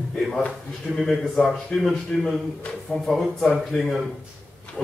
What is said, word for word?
Eben hat die Stimme mir gesagt, Stimmen, Stimmen, vom Verrücktsein klingen.